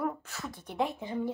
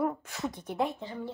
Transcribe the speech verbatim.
Ну, шутите, да? Это же мне